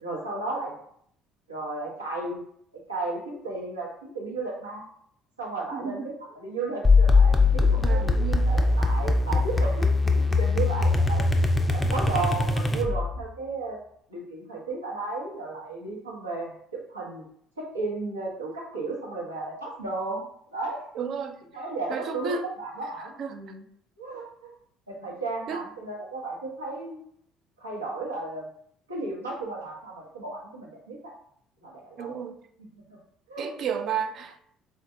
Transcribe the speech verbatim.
rồi sau đó lại rồi lại cày lại cày kiếm tiền, là kiếm tiền đi du lịch mà, xong rồi lại lên kế hoạch đi du lịch, rồi lại kiếm một năm tự nhiên lại lại lại tiếp tục chơi như vậy, lại có đồ mua đồ theo cái điều kiện thời tiết ở đấy, rồi lại đi không về chụp hình check in đủ các kiểu, xong rồi về lại post đồ đấy. Đúng rồi, nói chung tức thời trang mà, cho nên các bạn cứ thấy thay đổi là cái gì nói chung là làm sao mà cái bộ ảnh của mình đẹp nhất á là đẹp. Đúng rồi. Cái kiểu mà